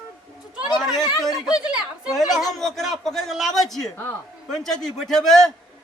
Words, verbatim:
अरे तोरी पहले हम ओकरा पकड़ के लाबै छियै हां पंचायती बैठेबे